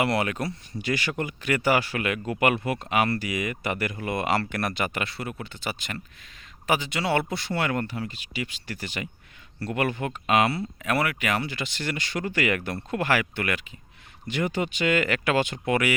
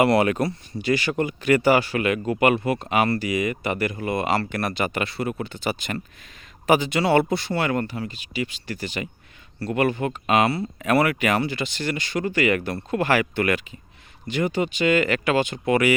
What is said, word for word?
আসসালামু আলাইকুম। যে সকল ক্রেতা আসলে গোপালভোগ আম দিয়ে তাদের হলো আম কেনার যাত্রা শুরু করতে চাচ্ছেন, তাদের জন্য অল্প সময়ের মধ্যে আমি কিছু টিপস দিতে চাই। গোপালভোগ আম এমন একটি আম যেটা সিজনের শুরুতেই একদম খুব হাইপ তোলে আর কি। যেহেতু হচ্ছে একটা বছর পরে